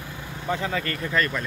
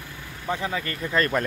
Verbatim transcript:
Pasang lagi ke kayu balik.